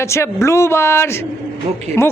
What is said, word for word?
আছে ব্লু বার